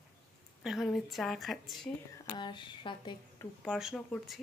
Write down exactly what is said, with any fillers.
এখন আমি চা খাচ্ছি আর রাতে একটু পড়াশোনা করছি।